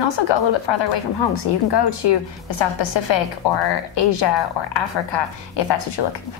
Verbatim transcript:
Also go a little bit farther away from home, so you can go to the South Pacific or Asia or Africa if that's what you're looking for.